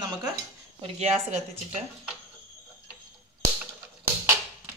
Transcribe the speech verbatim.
നമുക്ക് ഒരു ഗ്യാസ് കത്തിച്ചിട്ട്